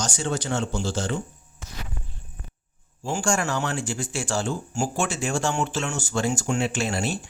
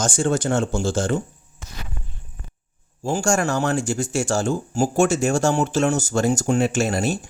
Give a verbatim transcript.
ఆశీర్వచనాలు పొందుతారు. ఓంకార నామాన్ని జపిస్తే చాలు ముక్కోటి దేవతామూర్తులను స్మరించుకున్నట్లేనని